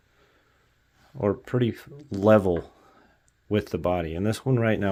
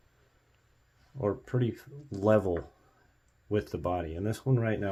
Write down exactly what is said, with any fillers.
or pretty level with the body. And this one right now